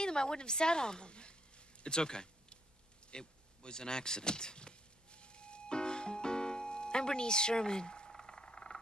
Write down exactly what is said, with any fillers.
them, I wouldn't have sat on them. It's okay. It was an accident. I'm Bernice Sherman.